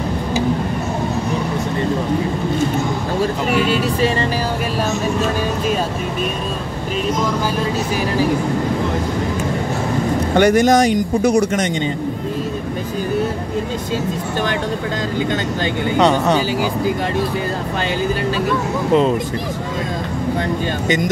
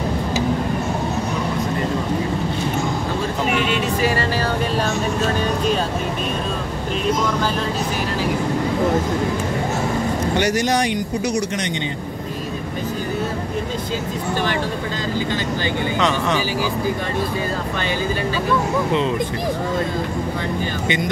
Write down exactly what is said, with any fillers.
നമുക്ക് three D design ഉണ്ടെങ്കിൽ നമുക്കെല്ലാം എന്തുവേണമെങ്കിലും ചെയ്യാം. ത്രീ ഡി ഒരു ത്രീ ഡി ഫോർമാറ്റിൽ ഒരു ഡിസൈൻ ഉണ്ടെങ്കിൽ. അല്ല ഇതിൽ ആ ഇൻപുട്ട് കൊടുക്കണത് എങ്ങനെയാണ്? ഈ മെഷീൻ ഈ മെഷീൻ സിസ്റ്റമായിട്ടൊന്ന് ഇപ്പോൾ ഡയറക്റ്റ്ലി കണക്ട് ആയിക്കല്ലേ, അല്ലെങ്കിൽ എസ് ഡി കാർഡ് യൂസ് ചെയ്ത് ആ ഫയൽ ഇതിലുണ്ടെങ്കിൽ റൺ ചെയ്യാം.